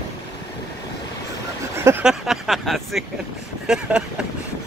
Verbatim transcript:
Asik kan?